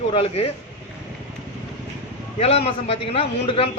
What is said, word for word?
ஒரு ஆளுக்கு. ஏழாம் மாதம் பார்த்தீங்கன்னா மூன்று கிராம்